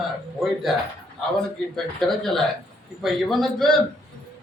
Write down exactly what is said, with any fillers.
போயிட்ட, அவனுக்கு இப்ப கிடைக்கல. இப்ப இவனுக்கு